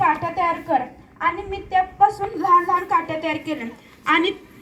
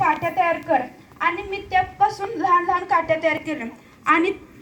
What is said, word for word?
काठ्या तयार कर. आणि मी त्यापासून लहान लहान काठ्या तयार केल्या आणि